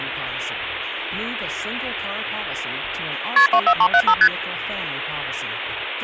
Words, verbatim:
policy. Move a single car policy to an Allstate multi-vehicle family policy.